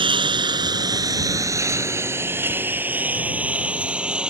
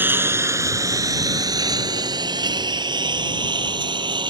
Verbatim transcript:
(no speech)